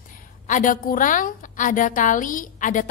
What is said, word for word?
Ada kurang, ada kali, ada